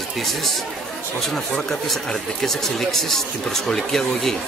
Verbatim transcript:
Όσον αφορά κάποιες αρνητικές εξελίξεις στην προσχολική αγωγή.